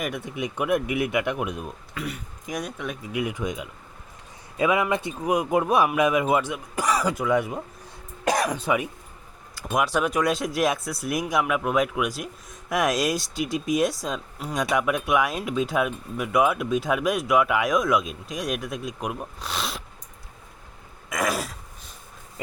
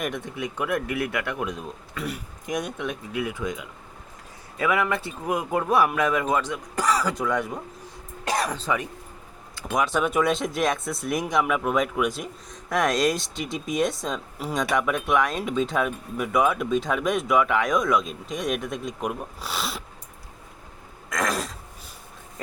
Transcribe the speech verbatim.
এটাতে ক্লিক করে delete data করে দেবো। ঠিক আছে, তাহলে ডিলিট হয়ে গেল। এবার আমরা কী করবো, আমরা এবার হোয়াটসঅ্যাপ চলে আসবো। সরি হোয়াটসঅ্যাপে চলে এসে যে অ্যাক্সেস লিঙ্ক আমরা প্রোভাইড করেছি, হ্যাঁ, H T T P S তারপরে client bitter dot বিটারবেস dot IO log in. ঠিক আছে, এটাতে ক্লিক করবো।